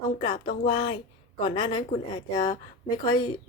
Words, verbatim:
ต้องกราบต้องไหว้ก่อนหน้านั้นคุณอาจจะไม่ค่อย